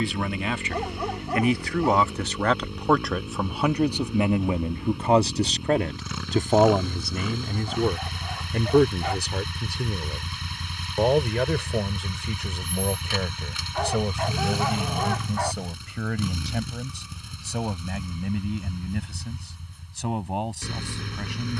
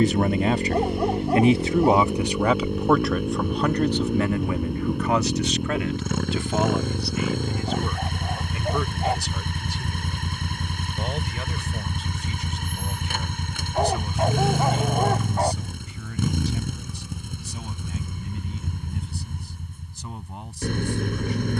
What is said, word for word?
He's running after me, and he threw off this rapid portrait from hundreds of men and women who caused discredit to fall on his name and his work, and burdened his heart continually. All the other forms and features of moral character, so of humility and meekness, so of purity and temperance, so of magnanimity and munificence, so of all self-suppression,